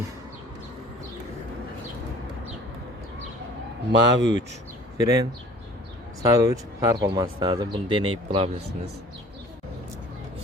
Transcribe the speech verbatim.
Mavi uç fren, sarı uç park olması lazım. Bunu deneyip bulabilirsiniz.